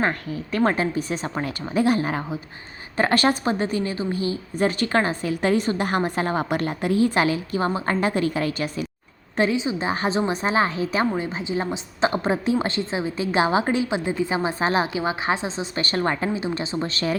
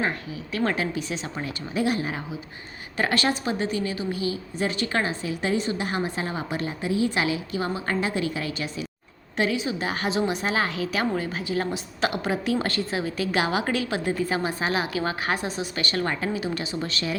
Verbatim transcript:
नाही ते mutton pieces आपण याच्यामध्ये घालणार आहोत. तर अशाच पद्धतीने तुम्ही जर चिकन असेल तरीसुद्धा हा मसाला वापरला तरीही चालेल, किंवा मग अंडा करी करायची असेल तरीसुद्धा हा जो मसाला आहे त्यामुळे भाजीला मस्त अप्रतिम अशी चव येते. गावाकडील पद्धतीचा मसाला किंवा खास असं स्पेशल वाटण मी तुमच्यासोबत शेअर